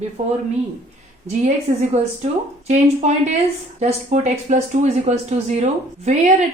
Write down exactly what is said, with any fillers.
before me. Gx is equals to, change point is, just put x plus two is equals to zero. Where it